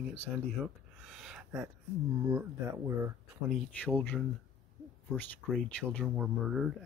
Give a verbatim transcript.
at Sandy Hook, that that where twenty children, first grade children, were murdered.